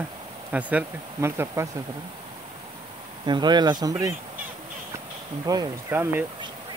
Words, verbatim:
Acerca, Marta pasa, ¿verdad? Enrolla la sombrilla. Enrolla. Cambio.